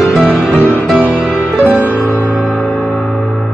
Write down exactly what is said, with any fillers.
(no speech)